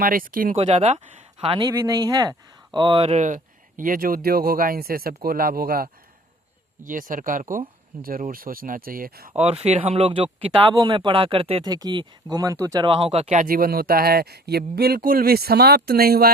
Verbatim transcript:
हमारे स्किन को ज़्यादा हानि भी नहीं है और ये जो उद्योग होगा इनसे सबको लाभ होगा, ये सरकार को ज़रूर सोचना चाहिए। और फिर हम लोग जो किताबों में पढ़ा करते थे कि घुमंतू चरवाहों का क्या जीवन होता है, ये बिल्कुल भी समाप्त नहीं हुआ।